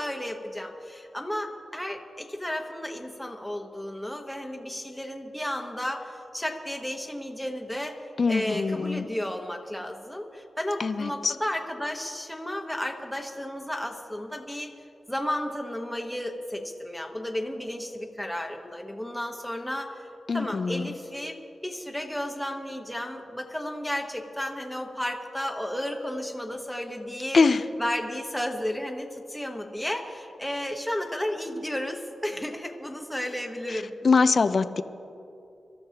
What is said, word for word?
öyle yapacağım. Ama her iki tarafın da insan olduğunu ve, hani, bir şeylerin bir anda şak diye değişemeyeceğini de, I eee, kabul hı. ediyor olmak lazım. Ben o bu Evet. noktada arkadaşıma ve arkadaşlığımıza aslında bir zaman tanımayı seçtim ya. Bu da benim bilinçli bir kararımdı. Hani, bundan sonra I tamam, hı. Elif'i bir süre gözlemleyeceğim. Bakalım gerçekten, hani, o parkta o ağır konuşmada söylediği, verdiği sözleri, hani, tutuyor mu diye. Eee, şu ana kadar iyi gidiyoruz. Bunu söyleyebilirim. Maşallah di